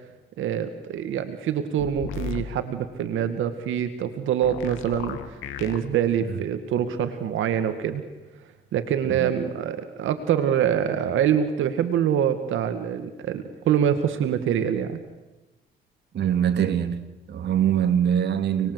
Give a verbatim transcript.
آه، يعني في دكتور ممكن يحببك في المادة، في تفضيلات مثلا بالنسبة لي في طرق شرح معينة وكده. لكن آم، أكتر آه، علم كنت بحبه اللي هو بتاع ال- ال- ال- كل ما يخص الماتيريال يعني. الماتيريال عموما يعني